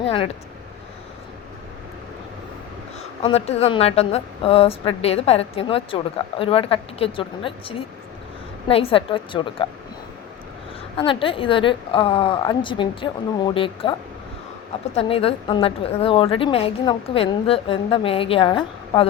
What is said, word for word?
ഞാനെടുത്ത് എന്നിട്ട് ഇത് നന്നായിട്ടൊന്ന് സ്പ്രെഡ് ചെയ്ത് പരത്തി ഒന്ന് വെച്ച് കൊടുക്കുക. ഒരുപാട് കട്ടിക്ക് വെച്ച് കൊടുക്കണ്ട, ഇച്ചിരി നൈസായിട്ട് വെച്ച് കൊടുക്കുക. എന്നിട്ട് ഇതൊരു അഞ്ച് മിനിറ്റ് ഒന്ന് മൂടി വയ്ക്കുക. അപ്പോൾ തന്നെ ഇത് നന്നായിട്ട്, അത് ഓൾറെഡി മാഗി നമുക്ക് വെന്ത് വെന്ത മാഗിയാണ്. അപ്പോൾ അത്